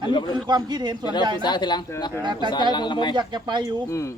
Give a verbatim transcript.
อันนี้คือความคิดเห็นส่วนใหญ่นะแต่ใจผมผมอยากจะไปอยู่